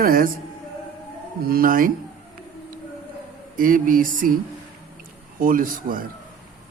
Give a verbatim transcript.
as nine A B C whole square.